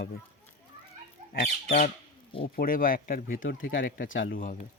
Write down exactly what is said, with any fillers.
হবে, একটার উপরে বা একটার ভেতর থেকে আর একটা চালু হবে।